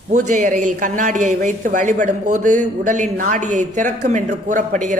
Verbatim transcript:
பூஜை அறையில் கண்ணாடியை வைத்து வழிபடும் போது உடலின் நாடியை திறக்கும் என்று கூறப்படுகிறது.